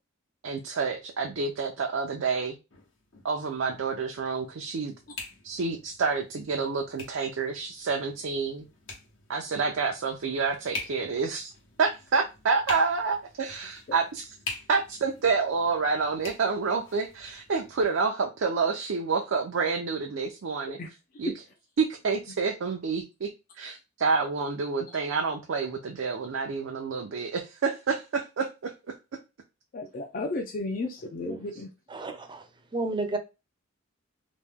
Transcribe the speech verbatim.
and touch. I did that the other day over my daughter's room because she she started to get a little cantankerous. She's seventeen. I said, I got something for you. I'll take care of this. I, I took that oil right on in her room and put it on her pillow. She woke up brand new the next morning. You you can't tell me God won't do a thing. I don't play with the devil, not even a little bit. The other two used to live here. Woman of God.